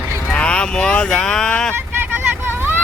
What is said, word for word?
હા મોજ હા